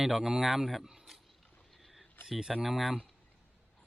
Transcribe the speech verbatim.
ดอกงามๆนะครับสีสันงาม